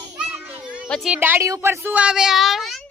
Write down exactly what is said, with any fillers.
પછી ડાળી ઉપર શું આવે? આ